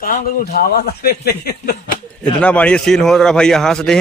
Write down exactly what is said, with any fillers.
काम का उठावा था। इतना बढ़िया सीन हो रहा भाई यहाँ से।